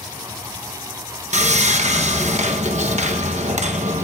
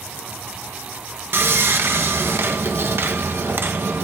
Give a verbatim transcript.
(no speech)